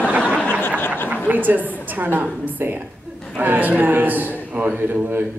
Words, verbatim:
we just turn up and see it. And, uh, oh, I hate L A.